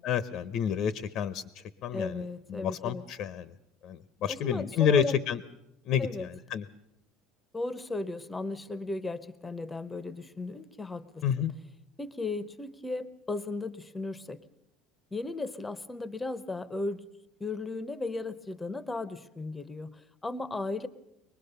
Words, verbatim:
Evet, yani bin liraya çeker misin? Çekmem yani. Evet, evet, Basmam evet. tuşa yani. Yani O başka zaman birinin bin son liraya olarak çeken ne git yani, Evet. hani. Doğru söylüyorsun. Anlaşılabiliyor gerçekten neden böyle düşündüğün ki Hı haklısın. hı. Peki, Türkiye bazında düşünürsek, yeni nesil aslında biraz daha özgürlüğüne ve yaratıcılığına daha düşkün geliyor ama aile